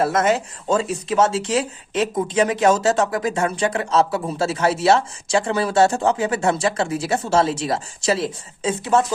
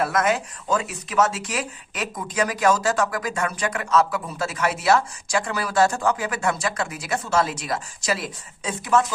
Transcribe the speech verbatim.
चलना है। और इसके बाद देखिए एक कुटिया में क्या होता है, तो आपको यहाँ पे धर्म चक्र आपका घूमता दिखाई दिया, चक्र मैंने बताया था, तो आप यहाँ पे धर्म चक्र कर दीजिएगा, सुधार लीजिएगा। चलिए इसके बाद